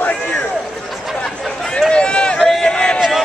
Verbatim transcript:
Thank you.